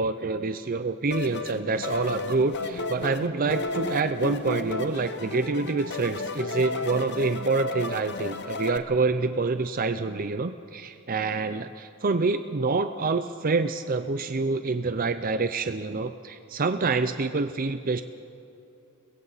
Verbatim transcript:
uh, this your opinions, and that's all are good. But I would like to add one point, you know, like negativity with friends is a, one of the important thing. I think we are covering the positive sides only, you know. And for me, not all friends uh, push you in the right direction, you know. Sometimes people feel